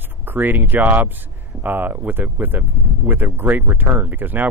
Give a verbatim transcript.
creating jobs uh, with a with a with a great return, because now